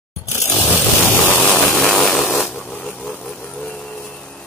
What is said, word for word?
(no speech)